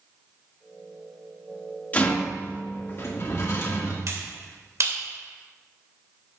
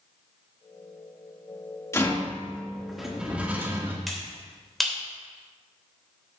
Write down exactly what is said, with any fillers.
(no speech)